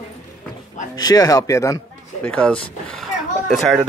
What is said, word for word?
She'll help you then, because it's hard to do.